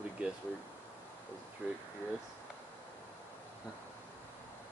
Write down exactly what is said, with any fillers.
Guesswork was a trick for this.